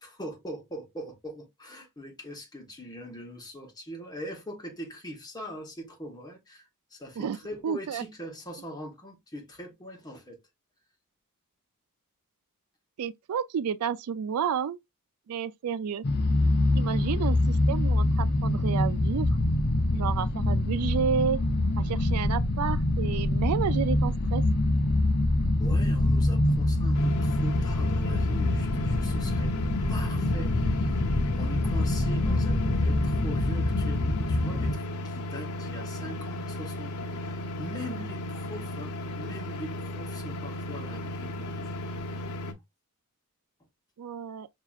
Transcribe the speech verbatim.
Oh, mais qu'est-ce que tu viens de nous sortir là? Eh, faut que tu écrives ça, hein, c'est trop vrai. Ça fait très poétique, là, sans s'en rendre compte, tu es très poète en fait. C'est toi qui détales sur moi, hein? Mais sérieux, imagine un système où on t'apprendrait à vivre, genre à faire un budget, à chercher un appart et même à gérer ton stress. Ouais, on nous apprend ça un peu trop tard dans la vie, mais je te jure, ce serait parfait. On est coincé dans un monde trop vieux actuellement, tu vois, des trucs qui datent d'il y a cinquante, soixante ans. Même les profs, hein, même les profs sont parfois là. Ouais.